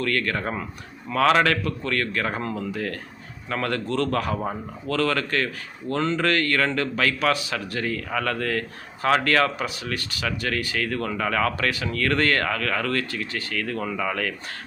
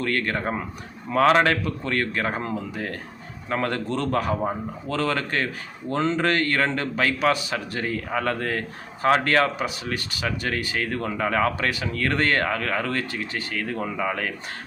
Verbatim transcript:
உரிய கிரகம் மாரடைப்புக்குரிய கிரகம் வந்து நமது குரு பகவான். ஒருவருக்கு ஒன்று இரண்டு பைபாஸ் சர்ஜரி அல்லது கார்டியா ஸ்பெஷலிஸ்ட் சர்ஜரி செய்து கொண்டாலே, ஆப்ரேஷன் இருதய அறுவை சிகிச்சை செய்து கொண்டாலே